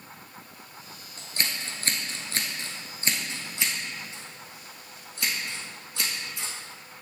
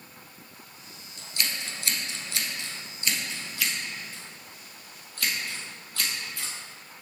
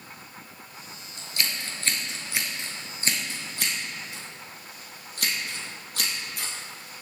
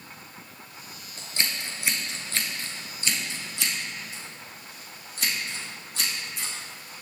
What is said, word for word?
(no speech)